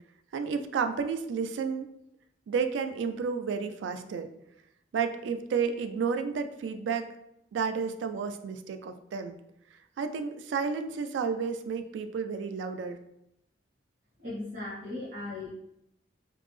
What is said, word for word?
And if companies listen, they can improve very faster. But if they ignoring that feedback, that is the worst mistake of them. I think silence is always make people very louder. Exactly. I